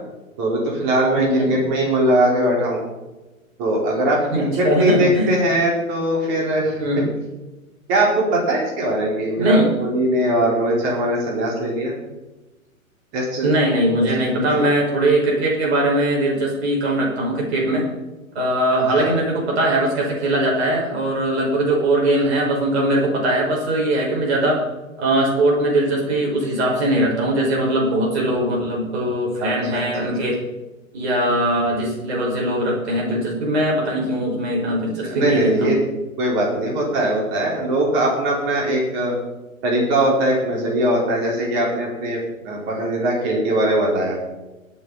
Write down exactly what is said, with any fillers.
तो अभी तो फिलहाल मैं क्रिकेट में ही मन लगा के बैठा हूँ। तो अगर आप क्रिकेट अच्छा। नहीं देखते हैं तो फिर हम्म। क्या आपको पता है इसके बारे में कि विराट नहीं कोहली ने और रोहित शर्मा ने संन्यास ले लिया टेस्ट नहीं नहीं, मुझे नहीं मैच पता। से? मैं थोड़ी क्रिकेट के बारे में दिलचस्पी कम रखता हूँ क्रिकेट में। अ, हालांकि हाँ। मेरे को पता है बस कैसे खेला जाता है, और लगभग जो और गेम है बस उनका मेरे को पता है। बस ये है कि मैं ज़्यादा स्पोर्ट में दिलचस्पी उस हिसाब से नहीं रखता हूँ, जैसे मतलब बहुत से लोग मतलब फैन अच्छा हैं अच्छा अच्छा। उनके, या जिस लेवल से लोग रखते हैं दिलचस्पी, मैं पता नहीं क्यों उसमें इतना दिलचस्पी नहीं नहीं लेता नहीं, ये हूँ। कोई बात नहीं, होता है होता है, लोगों का अपना अपना एक अ, तरीका होता है, एक नजरिया होता है। जैसे कि आपने अपने अ, पसंदीदा खेल के बारे में बताया,